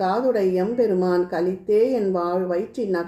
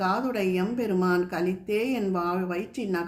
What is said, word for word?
காதுடை எம்பெருமான் கலித்தே என் வாழ் வயிற்றின்